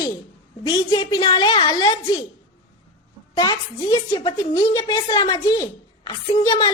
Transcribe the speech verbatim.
பிஜேபினாலே allergy. Tax GST பத்தி நீங்க பேசலாமா ஜி? அசிங்கமா